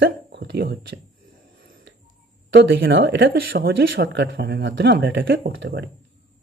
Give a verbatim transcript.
তার ক্ষতিও হচ্ছে। তো দেখে নাও, এটাকে সহজেই শর্টকাট ফর্মের মাধ্যমে আমরা এটাকে করতে পারি।